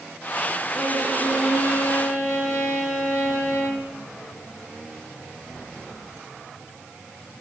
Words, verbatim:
(no speech)